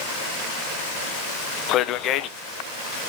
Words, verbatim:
Clear to engage.